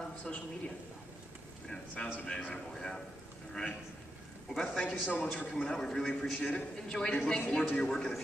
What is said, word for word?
of social media. Yeah, it sounds amazing. Right, well, yeah. All right. Well, Beth, thank you so much for coming out. We really appreciate it. Enjoyed it. We look forward to your work in the future.